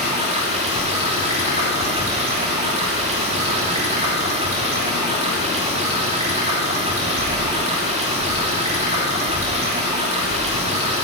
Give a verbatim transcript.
(no speech)